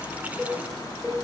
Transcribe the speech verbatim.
(no speech)